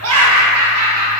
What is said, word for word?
(no speech)